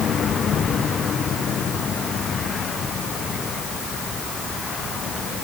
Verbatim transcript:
(no speech)